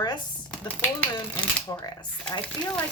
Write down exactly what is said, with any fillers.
Taurus, the full moon in Taurus. I feel like